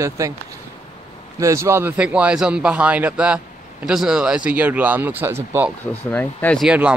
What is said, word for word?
thing. There's rather thick wires on behind up there. It doesn't look like it's a Yodel alarm, looks like it's a box or something. There's a Yodel alarm.